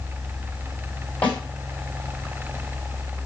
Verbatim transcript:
(no speech)